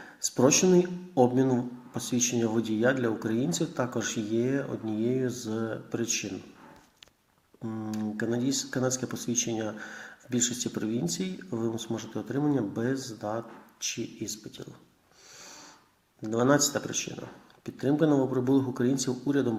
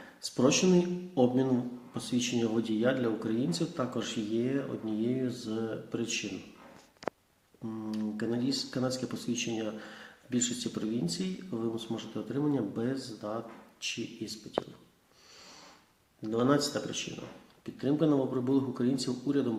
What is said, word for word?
Спрощений обмін посвідчення водія для українців також є однією з причин. Канадське посвідчення в більшості провінцій ви зможете отримати без здачі іспитів. дванадцята причина. Підтримка новоприбулих українців урядом